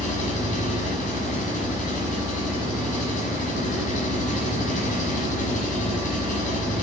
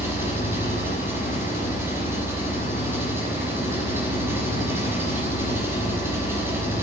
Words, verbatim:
(no speech)